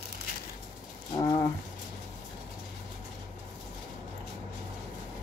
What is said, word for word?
Uh,